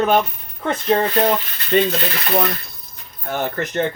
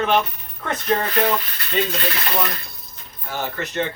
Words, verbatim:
about Chris Jericho being the biggest one. Uh, Chris Jericho